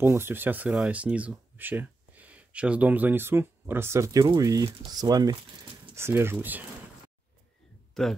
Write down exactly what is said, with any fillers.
полностью вся сырая снизу вообще. Сейчас в дом занесу, рассортирую и с вами свяжусь. Так,